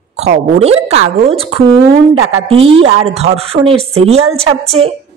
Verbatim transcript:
খবরের কাগজ খুন ডাকাতি আর ধর্ষণের সিরিয়াল ছাপছে।